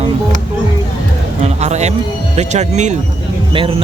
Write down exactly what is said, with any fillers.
R M Richard Mille. Meron